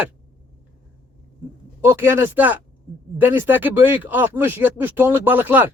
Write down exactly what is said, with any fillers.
Okyanusta, denizteki büyük altmış yetmiş tonluk balıklar.